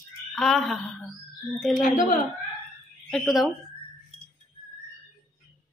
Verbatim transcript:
হ্যাঁ হ্যাঁ হ্যাঁ তেল দেবো একটু দাও।